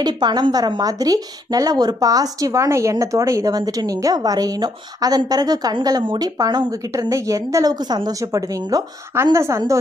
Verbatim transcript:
பணம் வர மாதிரி நல்ல ஒரு பாசிட்டிவான எண்ணத்தோடு இதை வந்துட்டு நீங்கள் வரையணும். அதன் பிறகு கண்களை மூடி பணம் உங்ககிட்ட இருந்து எந்த அளவுக்கு சந்தோஷப்படுவீங்களோ அந்த சந்தோஷம்